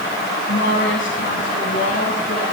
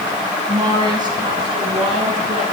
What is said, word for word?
Morris, wild